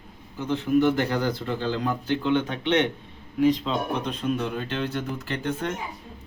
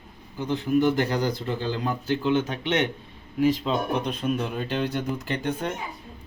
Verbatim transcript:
কত সুন্দর দেখা যায় ছোটকালে, মাতৃকোলে থাকলে নিষ্পাপ কত সুন্দর। ওইটা ওই যে দুধ খাইতেছে।